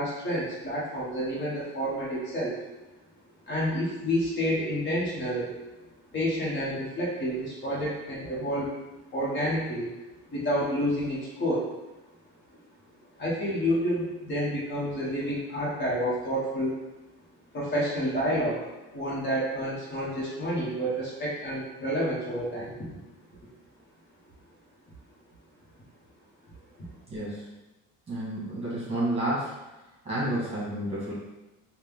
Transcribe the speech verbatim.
strengths, platforms, and even the format itself. And if we stayed intentional, patient, and reflective, this project can evolve organically without losing its core. I feel YouTube then becomes a living archive of thoughtful professional dialogue, one that earns not just money but respect and relevance over time. Yes, and there is one last angle I have been referred